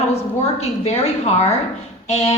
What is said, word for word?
I was working very hard, and